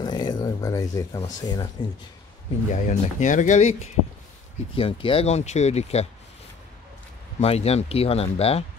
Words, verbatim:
Nézzük beleizéltem a szénet, mindjárt jönnek, nyergelik. Itt jön ki, elgoncsődike. Már így nem ki, hanem be.